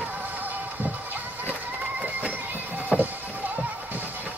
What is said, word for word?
(no speech)